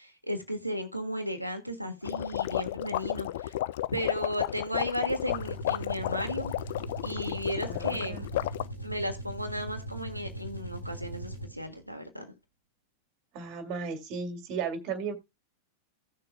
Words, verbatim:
es que se ven como elegantes así y bien femenino. Pero tengo ahí varias en, en mi armario y vieras que me las pongo nada más como en, en ocasiones especiales, la verdad. Ah, mae, sí, sí, a mí también